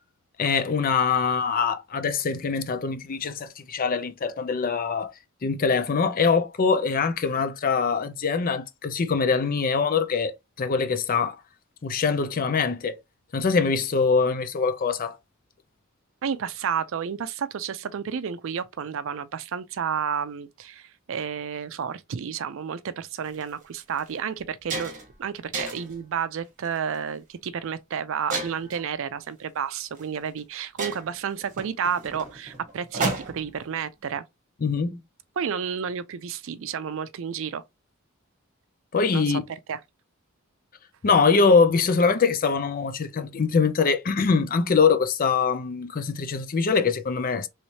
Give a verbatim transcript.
è una adesso è adesso implementato un'intelligenza artificiale all'interno del di un telefono e Oppo è anche un'altra azienda, così come Realme e Honor, che tra quelle che sta uscendo ultimamente. Non so se hai mai visto hai mai visto qualcosa. Ma in passato, in passato c'è stato un periodo in cui gli Oppo andavano abbastanza, mhmm, ehm, forti, diciamo, molte persone li hanno acquistati, anche perché lo anche perché il budget eh, che ti permetteva di mantenere era sempre basso, quindi avevi comunque abbastanza qualità, però a prezzi che ti potevi permettere. Mh-mh. Poi non non li ho più visti, diciamo, molto in giro, non so Poi perché. no, io ho visto solamente che stavano cercando di implementare anche loro questa mhmm, questa intelligenza artificiale che secondo me s